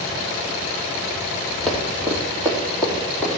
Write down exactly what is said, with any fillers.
(no speech)